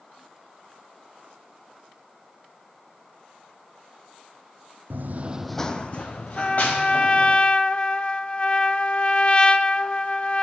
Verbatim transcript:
(no speech)